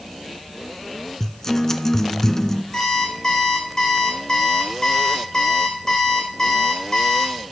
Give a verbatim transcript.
(no speech)